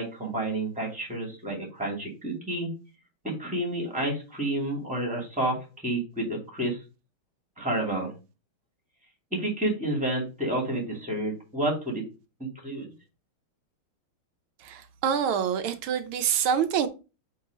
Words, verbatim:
like combining textures like a crunchy cookie with creamy ice cream or a soft cake with a crisp caramel. If you could invent the ultimate dessert, what would it include? Oh, it would be something